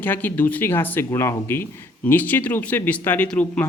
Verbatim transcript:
संख्या की दूसरी घात से गुणा होगी, निश्चित रूप से विस्तारित रूप में